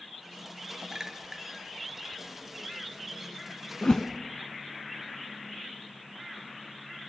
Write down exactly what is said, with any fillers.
(no speech)